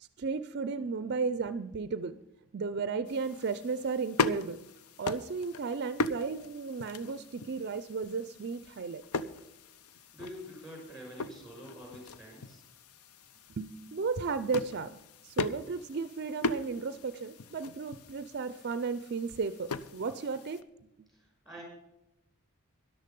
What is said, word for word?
Street food in Mumbai is unbeatable. The variety and freshness are incredible. Also in Thailand, trying mango sticky rice was a sweet highlight. Do you prefer traveling solo or with friends? Both have their charm. Solo trips give freedom and introspection, but group trips are fun and feel safer. What's your take? I'm